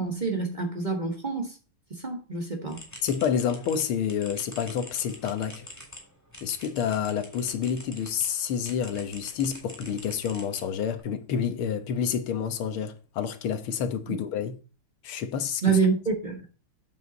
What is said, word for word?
français, il reste imposable en France. C'est ça? Je sais pas. C'est pas les impôts, c'est euh, c'est par exemple, c'est arnaque. Est-ce que tu as la possibilité de saisir la justice pour publication mensongère, publi- publi- euh, publicité mensongère, alors qu'il a fait ça depuis Dubaï? Je sais pas si ce que La c'est. vérité,